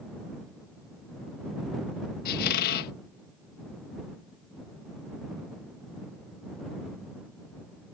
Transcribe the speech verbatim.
(no speech)